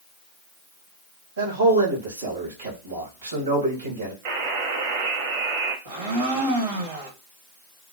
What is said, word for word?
That whole end of the cellar is kept locked, so nobody can get it.